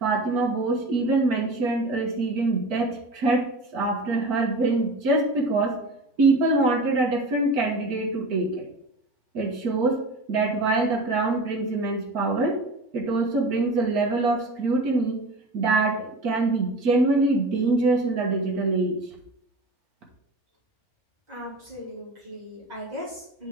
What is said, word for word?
Fatima Bosch even mentioned receiving death threats after her win just because people wanted a different candidate to take it. It shows that while the crown brings immense power, it also brings a level of scrutiny that can be genuinely dangerous in the digital age. Absolutely. I guess